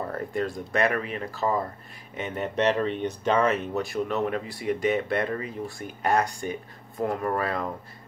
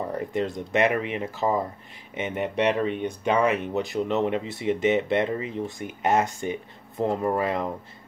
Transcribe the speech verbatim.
If there's a battery in a car and that battery is dying, what you'll know whenever you see a dead battery, you'll see acid form around